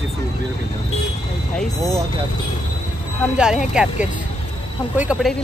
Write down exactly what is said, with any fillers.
हम जा रहे हैं कैप किड्स, हमको ही कपड़े